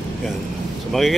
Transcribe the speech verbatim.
Yan. So makikita